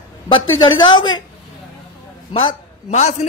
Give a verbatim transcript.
बत्ती चढ़ जाओगे। मास्क